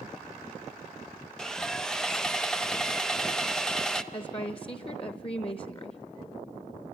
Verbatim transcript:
As by a secret of Freemasonry.